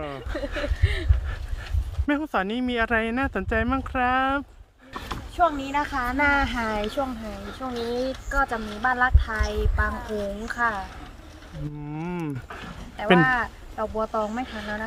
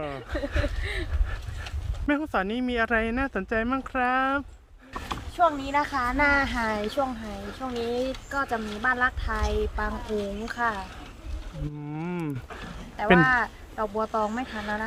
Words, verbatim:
แม่ฮ่องสอนนี่มีอะไรน่าสนใจบ้างครับช่วงนี้นะคะหน้าไฮช่วงไฮช่วงนี้ก็จะมีบ้านรักไทยปางอุ๋งค่ะอืมแต่ว่าดอกบัวตองไม่ทันแล้วนะ